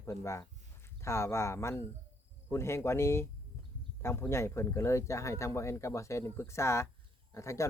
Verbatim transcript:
เพิ่นว่าถ้าว่ามันรุนแรงกว่านี้ทางผู้ใหญ่เพิ่นก็เลยจะให้ทางบ่แอนกับบ่แซนปรึกษาทางเจ้า